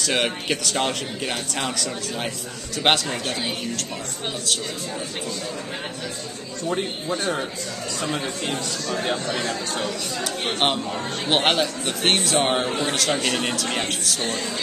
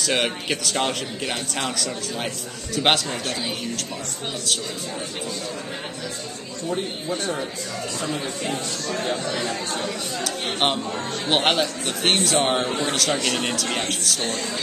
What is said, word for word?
to get the scholarship and get out of town and start his life. So basketball is definitely a huge part of the story for him. So what do you, what are some of the themes for the upcoming episodes? Um, well, I let, the themes are we're going to start getting into the actual story.